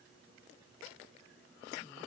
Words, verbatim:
(no speech)